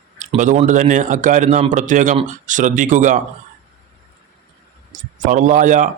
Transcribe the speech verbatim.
അപ്പം അതുകൊണ്ട് തന്നെ അക്കാര്യം നാം പ്രത്യേകം ശ്രദ്ധിക്കുക. ഫർളായ